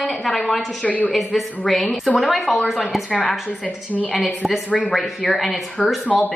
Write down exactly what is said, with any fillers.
that I wanted to show you is this ring. So one of my followers on Instagram actually sent it to me, and it's this ring right here, and it's her small